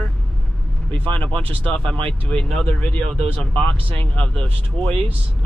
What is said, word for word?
We find a bunch of stuff. I might do another video of those unboxing of those toys.